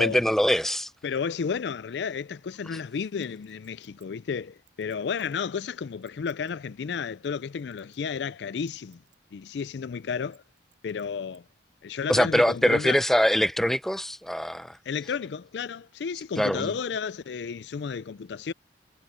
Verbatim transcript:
no lo es. Pero vos decís, bueno, en realidad estas cosas no las viven en, en México, ¿viste? Pero bueno, no, cosas como, por ejemplo, acá en Argentina, todo lo que es tecnología era carísimo y sigue siendo muy caro, pero yo la O sea, verdad me pero ¿te compré una... refieres a electrónicos? A- Electrónico, claro, sí, sí, claro. computadoras, eh, insumos de computación.